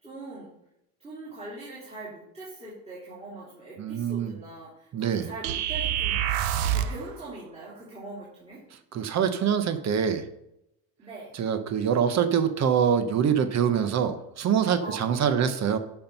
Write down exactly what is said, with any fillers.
좀 돈 관리를 잘 못했을 때 경험한 좀 음. 에피소드나 좀 네. 잘 못해서 좀 더 배운 점이 있나요? 그 경험을 통해? 그 사회초년생 때 네. 제가 그 열아홉 살 때부터 요리를 배우면서 스무 살 때 어. 장사를 했어요.